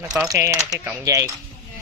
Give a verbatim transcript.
nó có cái cái cọng dây